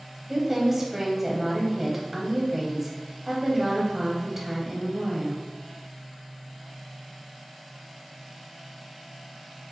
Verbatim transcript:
Two famous springs at modern hit on the Euphrates have been drawn upon from time immemorial.